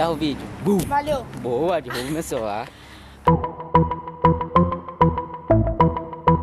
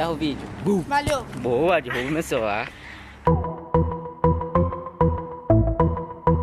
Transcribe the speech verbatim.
É o vídeo. Bum. Valeu. Boa, derruba meu celular.